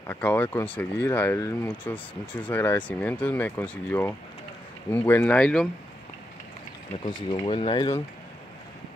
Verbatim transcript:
Acabo de conseguir a él muchos, muchos agradecimientos. Me consiguió un buen nylon. Me consiguió un buen nylon.